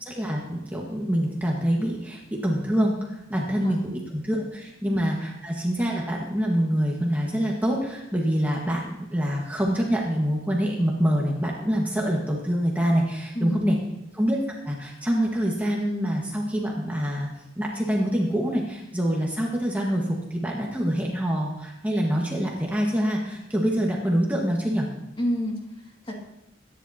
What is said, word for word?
rất là, kiểu, mình cảm thấy bị bị tổn thương, bản thân mình cũng bị tổn thương. Nhưng mà, à, chính ra là bạn cũng là một người con gái rất là tốt, bởi vì là bạn là không chấp nhận những mối quan hệ mập mờ này, bạn cũng làm sợ làm tổn thương người ta này, đúng không Ừm. nè? Không biết rằng là trong cái thời gian mà sau khi bạn mà bạn chia tay mối tình cũ này, rồi là sau cái thời gian hồi phục thì bạn đã thử hẹn hò hay là nói chuyện lại với ai chưa ha? Kiểu, bây giờ đã có đối tượng nào chưa nhỉ? Ừm, thật